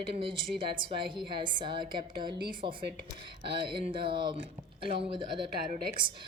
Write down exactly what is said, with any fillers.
imagery. That's why he has uh, kept a leaf of it uh, in the um, along with the other tarot decks.